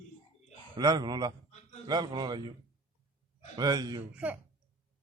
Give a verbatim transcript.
Lal kono la. Lal kono la yu. Where you?